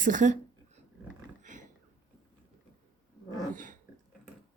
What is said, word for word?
sıkı.